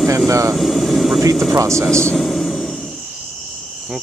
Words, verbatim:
and uh, repeat the process.